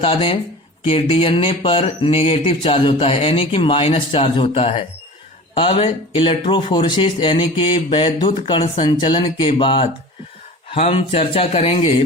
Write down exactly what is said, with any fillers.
बता दें कि डीएनए पर नेगेटिव चार्ज होता है यानी कि माइनस चार्ज होता है। अब इलेक्ट्रोफोरेसिस यानी कि वैद्युत कण संचलन के बाद हम चर्चा करेंगे